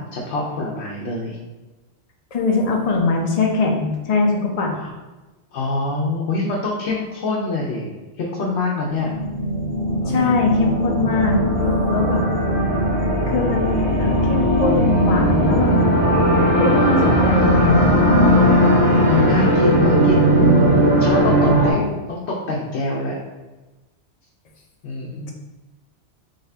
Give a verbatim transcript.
เฉพาะผลไม้เลยเธอฉันเอาผลไม้มาแช่แข็งใช่ฉันก็ปั่นอ๋ออุ้ยมันต้องเข้มข้นเลยดิเข้มข้นมากนะเนี่ยใช่เข้มข้นมากแล้วแบบคือมันทั้งเข้มข้นหวานแล้วไม่ต้องผสมอะไรน่ากินน่ากินฉันว่าต้องตกแต่งต้องตกแต่งแก้วด้วยอืม